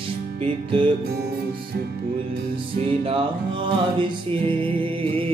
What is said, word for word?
පිත වූ සුපුල් සිනා විසියේ